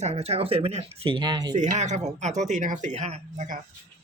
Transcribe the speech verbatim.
ใช่ใช่เอาเสร็จไหมเนี่ยสี่ห้าสี่ห้าครับผมอ่าโทษทีนะครับสี่ห้านะครับ